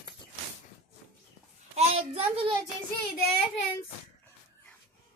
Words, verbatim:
Example వచ్చేసి ఇదే friends.